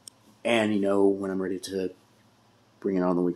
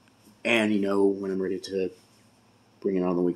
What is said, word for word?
And, you know, when I'm ready to bring it on the week